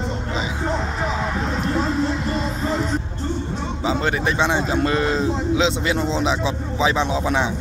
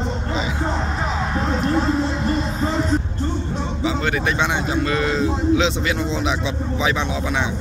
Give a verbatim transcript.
bạn mơ đến đây bạn này chậm mơ lơ sự viên mà còn đã có vay bàn lọ bạn nào